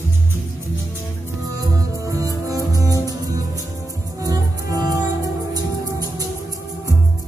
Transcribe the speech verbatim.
(no speech)